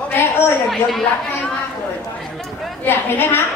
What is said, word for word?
แม่เอออย่างเดียวรักแม่มากเลยเนี่ยเห็นไหมคะ